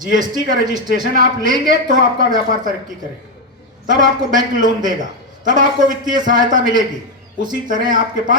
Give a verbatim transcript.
GST का registration आप लेंगे तो आपका व्यापार तरक्की करेगा, तब आपको बैंक लोन देगा, तब आपको वित्तीय सहायता मिलेगी। उसी तरह आपके पास